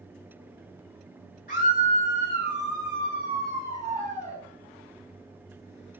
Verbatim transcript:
(no speech)